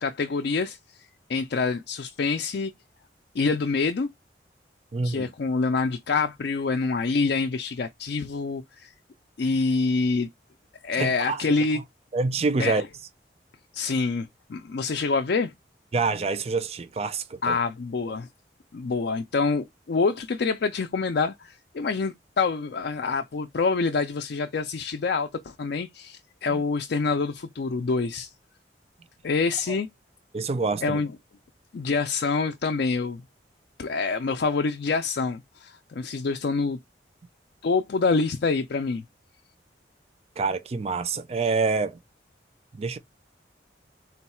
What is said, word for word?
categorias. Entra Suspense, Ilha do Medo, que é com o Leonardo DiCaprio, é numa ilha, é investigativo, e é, é aquele... É antigo é, já isso. Sim. Você chegou a ver? Já, já, isso eu já assisti, clássico. Ah, boa, boa. Então, o outro que eu teria para te recomendar, eu imagino que tal, a, a probabilidade de você já ter assistido é alta também, é o Exterminador do Futuro dois. Esse... Esse eu gosto. É um de ação também, eu, é o meu favorito de ação. Então esses dois estão no topo da lista aí pra mim. Cara, que massa. É... Deixa...